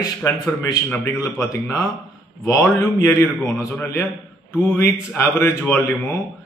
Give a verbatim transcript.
Confirmation அப்படிங்கிறத பார்த்தீங்கன்னா volume ஏறி இருக்கும். நான் சொன்னேன் இல்லையா, டூ வீக்ஸ் ஆவரேஜ் வால்யூமும்